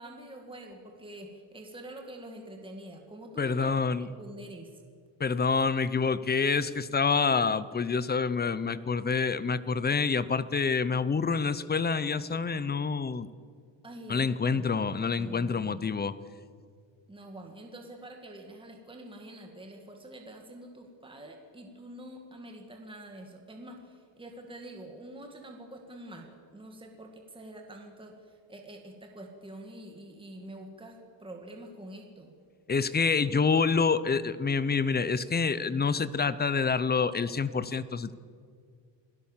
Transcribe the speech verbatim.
videojuegos, porque eso era lo que los entretenía. ¿Cómo tú podías Perdón, responder eso? perdón, me equivoqué, es que estaba, pues ya sabe, me, me acordé, me acordé y aparte me aburro en la escuela, ya sabe, no, no le Ay, encuentro, no le encuentro motivo. no, Juan. Entonces, ¿para que vienes a la escuela? Imagínate el esfuerzo que están haciendo tus padres y tú no ameritas nada de eso. Es más, y hasta te digo, un ocho tampoco es tan mal. No sé por qué exagera tanto eh, eh, esta cuestión y, y, y me buscas problemas con esto. Es que yo lo, eh, mire, mire, mire, es que no se trata de darlo el cien por ciento, se